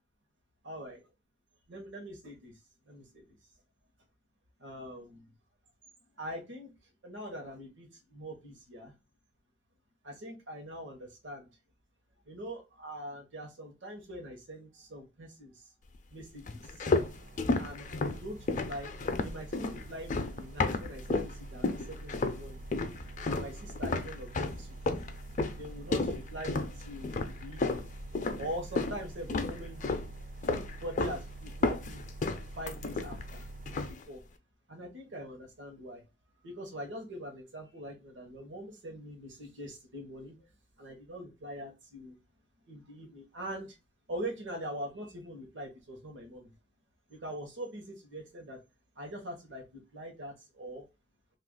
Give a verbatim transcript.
All right. Let me, let me say this. Let me say this. Um, I think now that I'm a bit more busier, I think I now understand. You know, uh, there are some times when I send some persons messages and they don't reply. They might not reply me in the night when I send message that I send me in the morning. My sister is kind of doing so. They will not reply until the evening. Or sometimes they will only body has reply five days after before. And I think I understand why. Because I just gave an example right now that my mom sent me a message yesterday morning and I did not reply her till in the evening. And originally I was not even reply if it was not my mom. Because I was so busy to the extent that I just had to like reply that or